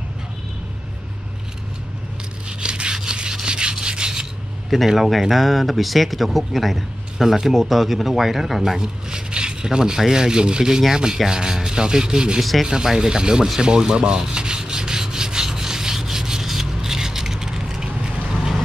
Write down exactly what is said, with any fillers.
Cái này lâu ngày nó nó bị xét cái chỗ khúc như này nè, nên là cái motor khi mà nó quay đó rất là nặng. Thì đó mình phải dùng cái giấy nhám mình chà cho cái, cái những cái xét nó bay về, tầm nữa mình sẽ bôi mỡ bò.